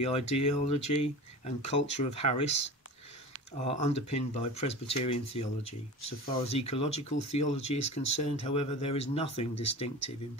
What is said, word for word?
The ideology and culture of Harris are underpinned by Presbyterian theology. So far as ecological theology is concerned, however, there is nothing distinctive in